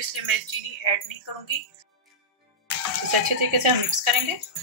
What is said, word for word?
इसलिए मैं चीनी ऐड नहीं करूँगी। इसे अच्छे तरीके से हम मिक्स करेंगे।